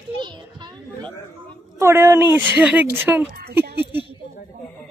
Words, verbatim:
পড়েও নিয়েছে আরেকজন।